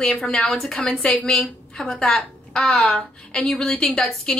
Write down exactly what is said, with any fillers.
And from now on to come and save me. How about that? Ah, and you really think that skinny